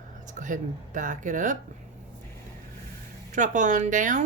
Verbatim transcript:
Let's go ahead and back it up. Drop on down.